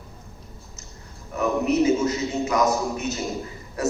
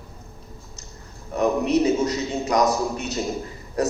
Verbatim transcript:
uh, me negotiating classroom teaching is